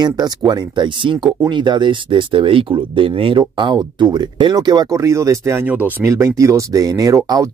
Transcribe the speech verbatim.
quinientas cuarenta y cinco unidades de este vehículo de enero a octubre. En lo que va corrido de este año dos mil veintidós, de enero a octubre,